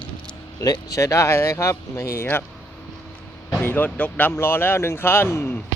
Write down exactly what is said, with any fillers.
เละใช้ได้เลยครับนี่ครับมีรถยกดำรอแล้วหนึ่งคัน